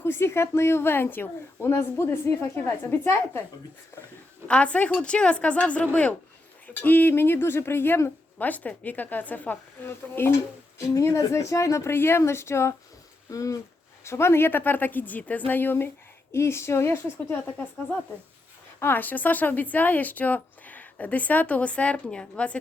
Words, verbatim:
Усіх етноівентів у нас буде свій фахівець. Обіцяєте? Обіцяю. А цей хлопчина сказав, зробив. І мені дуже приємно, бачите, Віка каже, це факт. І, і мені надзвичайно приємно, що, що в мене є тепер такі діти знайомі. І що я щось хотіла таке сказати. А, що Саша обіцяє, що десятого серпня двадцять